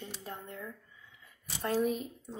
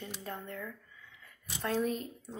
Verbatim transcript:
down there. Finally,